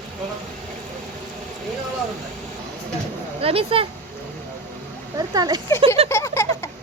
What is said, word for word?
Rameesa നിർത്താളെ